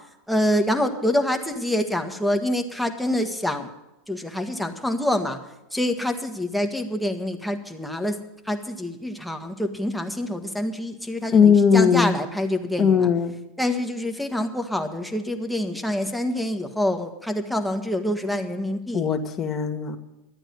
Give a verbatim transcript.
呃，然后刘德华自己也讲说，因为他真的想，就是还是想创作嘛，所以他自己在这部电影里，他只拿了他自己日常就平常薪酬的三分之一，其实他等于是降价来拍这部电影的。嗯、但是就是非常不好的是，这部电影上映三天以后，它的票房只有六十万人民币。我天哪！